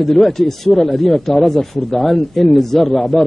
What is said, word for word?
دلوقتي الصورة القديمة بتاع رذرفورد عن ان الذرة عبارة